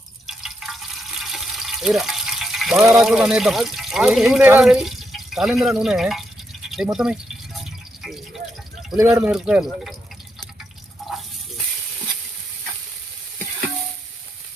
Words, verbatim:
బాగా రాకుండా నేద్దాం. కాలేంద్ర నూనె ఏ మొత్తమే ఉల్లిగడ్డలు మిరపకాయలు